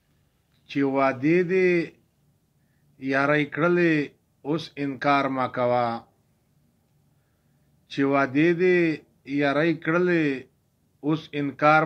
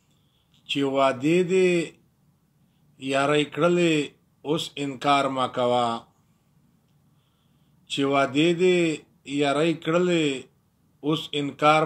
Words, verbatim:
چې وعدې دې یارۍ کړلې اوس انکار ما کوه چې وعدې دې یارۍ کړلې اوس انکار